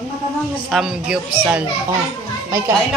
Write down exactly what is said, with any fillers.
Samgyupsal. Oh, may kain.